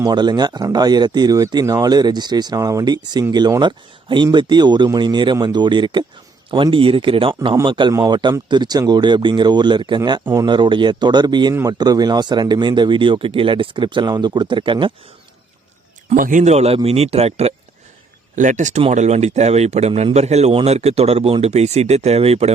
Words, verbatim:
மாடலுங்க, ரெண்டாயிரத்தி இருபத்தி நாலு ரெஜிஸ்ட்ரேஷன் ஆன வண்டி, சிங்கிள் ஓனர், ஐம்பத்தி ஒரு மணி நேரம் வந்து ஓடி இருக்கு. வண்டி இருக்கிற இடம் நாமக்கல் மாவட்டம் திருச்செங்கோடு அப்படிங்கிற ஊரில் இருக்குங்க. ஓனருடைய தொடர்பு எண் மற்றும் விலாசம் ரெண்டுமே இந்த வீடியோக்கு கீழே டிஸ்கிரிப்ஷனில் வந்து கொடுத்துருக்காங்க. மஹிந்திராவில் மினி டிராக்டர் லேட்டஸ்ட் மாடல் வண்டி தேவைப்படும் நண்பர்கள் ஓனருக்கு தொடர்பு கொண்டு பேசிட்டு தேவைப்படும்